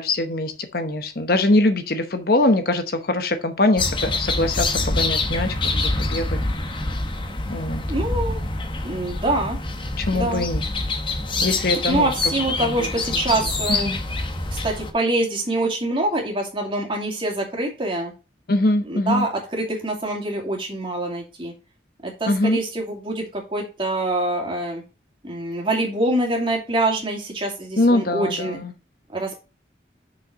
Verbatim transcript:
Все вместе, конечно. Даже не любители футбола, мне кажется, в хорошей компании согла- согласятся погонять мяч, как-то бегать. Вот. Ну, м, да, Почему бы да. и нет? Если это, Ну, ну, а в как силу того, что сейчас, э, кстати, полей здесь не очень много, и в основном они все закрытые, Мгм, да, мгм, открытых на самом деле очень мало найти. Это, скорее мгм. всего, будет какой-то э, м, волейбол, наверное, пляжный. Сейчас здесь Ну он да, очень да.